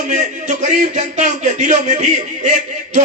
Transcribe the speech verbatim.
में जो गरीब जनता उनके दिलों में भी एक जो